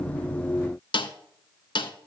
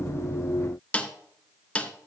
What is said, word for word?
(no speech)